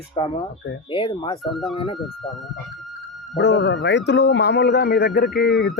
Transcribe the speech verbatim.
ఇస్తాము, ఏది మా సొంతంగానే పెంచుతాము. ఇప్పుడు రైతులు మామూలుగా మీ దగ్గరికి